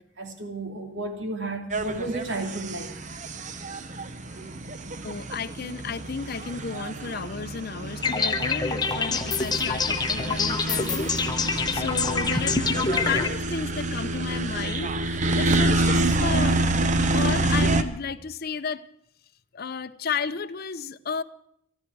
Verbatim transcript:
as to what you had, what was your childhood like? Oh, I can. I think I can go on for hours and hours together if I if I start talking about my childhood. So there are a ton of things that come to my mind. The first of uh, all, I would like to say that uh, childhood was a